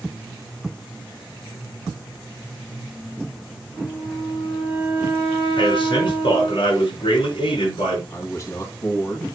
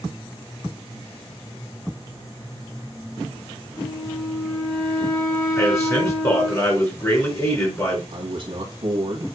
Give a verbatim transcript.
I have since thought that I was greatly aided by... I was not bored.